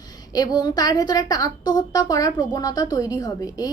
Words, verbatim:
এবং তার ভেতর একটা আত্মহত্যা করার প্রবণতা তৈরি হবে। এই